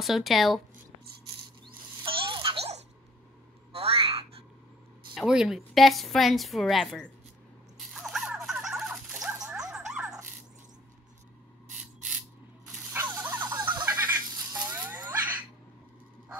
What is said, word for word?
also tell. And we're gonna be best friends forever.